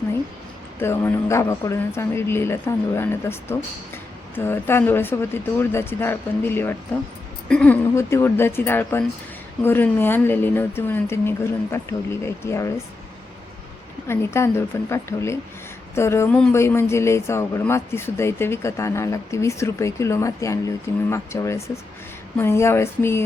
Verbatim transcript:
नाही, तर म्हणून गावाकडूनच आम्ही इडलीला तांदूळ आणत असतो. तर तांदूळासोबत इथं उडदाची डाळ पण दिली वाटतं. होती उडदाची डाळ पण घरून मी आणलेली नव्हती म्हणून त्यांनी घरून पाठवली काय की यावेळेस, आणि तांदूळ पण पाठवले. तर मुंबई म्हणजे लईच अवघड. मातीसुद्धा इथे विकत आणावं लागते. वीस रुपये किलो माती आणली होती मी मागच्या वेळेसच, म्हणून यावेळेस मी